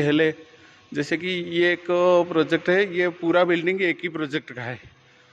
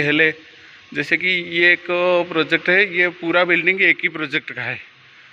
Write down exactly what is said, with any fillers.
पहले जैसे कि ये एक प्रोजेक्ट है, ये पूरा बिल्डिंग एक ही प्रोजेक्ट का है।